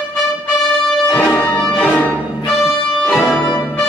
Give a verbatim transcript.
(no speech)